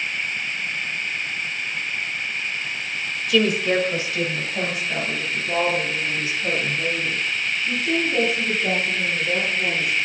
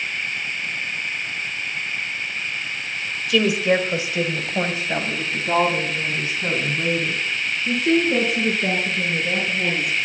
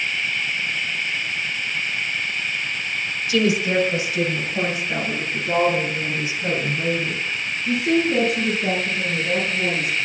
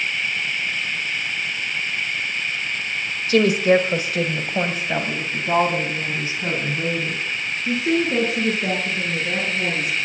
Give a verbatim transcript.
Jimmy Scarecrow stood in the corn stubble with the dog over Andy's coat and waited. He soon bet she was back again without horns